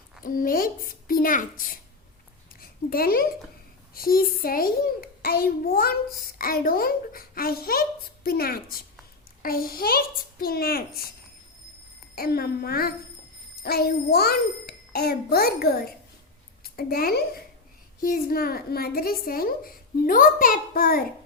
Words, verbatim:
make spinach. Then he's saying, I want, I don't, I hate spinach. I hate spinach. Uh, Mama, I want a burger. Then his mo- mother is saying, no pepper.